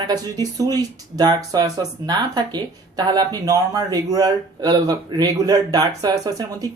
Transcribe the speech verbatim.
আপনার কাছে যদি সুইট ডার্ক সয়া সস না থাকে তাহলে আপনি normal regular regular dark soya সসের মধ্যে